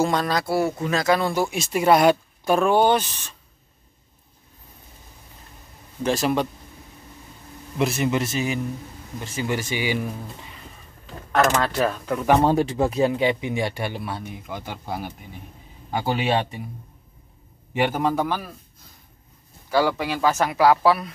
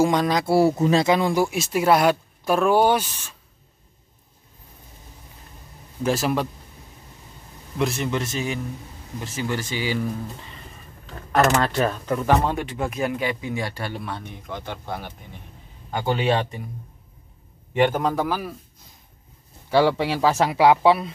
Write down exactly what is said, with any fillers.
Cuman aku gunakan untuk istirahat terus, nggak sempet bersih-bersihin bersih-bersihin armada, terutama untuk di bagian cabin ya, dalam nih kotor banget ini. Aku liatin biar teman-teman kalau pengen pasang plafon